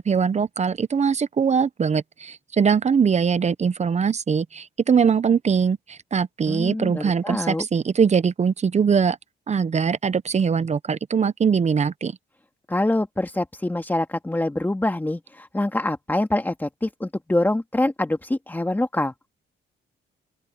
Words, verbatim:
hewan lokal itu masih kuat banget. Sedangkan biaya dan informasi itu memang penting, tapi Hmm, baru perubahan tahu. persepsi itu jadi kunci juga agar adopsi hewan lokal itu makin diminati. Kalau persepsi masyarakat mulai berubah nih, langkah apa yang paling efektif untuk dorong tren adopsi hewan lokal?